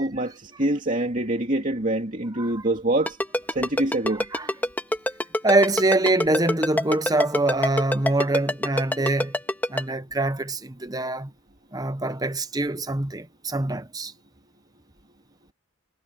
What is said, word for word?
much skills and dedicated went into those works centuries ago. Uh, it's really doesn't to the puts of uh, uh, modern uh, day and uh, graphics into the uh, perspective something sometimes.